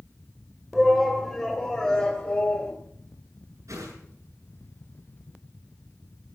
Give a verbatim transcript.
(no speech)